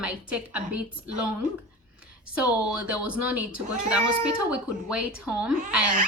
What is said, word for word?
might take a bit long, so there was no need to go to the hospital. We could wait home and